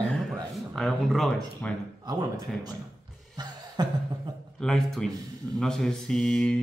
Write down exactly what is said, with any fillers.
¿Hay por ahí? ¿No? ¿Hay algún Robert? Bueno. ¿Alguno me sí, bueno. Live Twin. No sé si...